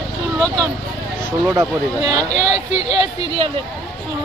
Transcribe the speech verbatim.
ষোলো জন ষোলোটা পরিবার এই সিরিয়ালে